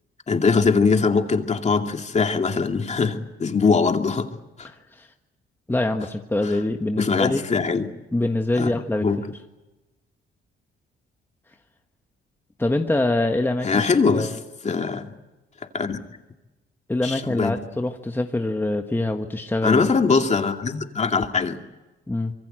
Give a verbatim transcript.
انت ايه خطيب دي مثلا ممكن تروح تقعد في الساحل مثلا اسبوع برضه. لا يا عم، بس مش هتبقى زي دي في بالنسبة مكان لي. الساحل. بالنسبة لي دي آه، أحلى ممكن. بكتير. طب أنت إيه الأماكن هي حلوة بس آه، إيه الأماكن اللي عايز الشباب. تروح تسافر فيها وتشتغل انا و... مثلا بص انا عايز اسالك على حاجه. مم.